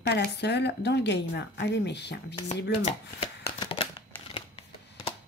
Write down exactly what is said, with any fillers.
Pas la seule dans le game à l'aimer, visiblement.